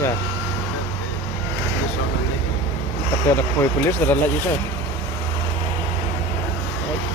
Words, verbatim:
Tapi ada kue pulis dan lagi sah.